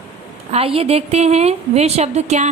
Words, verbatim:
आइए देखते हैं वे शब्द क्या